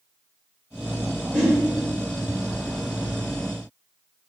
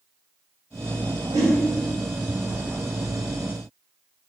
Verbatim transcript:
(no speech)